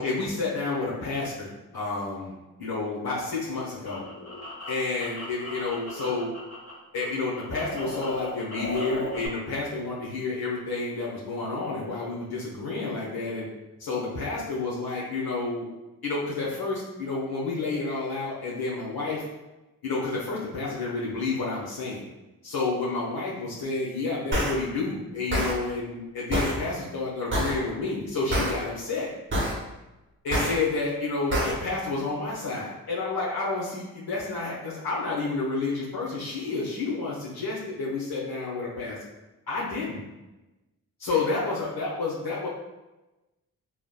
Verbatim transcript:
Okay, we sat down with a pastor, um, you know, about six months ago, and it, you know, so and, you know, the pastor was sort of like a mediator, and the pastor wanted to hear everything that was going on, and why we were disagreeing like that, and so the pastor was like, you know, you know, because at first, you know, when we laid it all out, and then my wife, you know, because at first the pastor didn't really believe what I was saying, so when my wife was saying, yeah, that's what he do, and you know, and, and then the pastor started agreeing with me, so she got upset. And said that, you know, the pastor was on my side. And I'm like, I don't see, that's not, that's, I'm not even a religious person. She is. She the one suggested that we sat down with a pastor. I didn't. So that was, that was, that was,